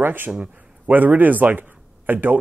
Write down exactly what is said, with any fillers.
direction, whether it is like, I don't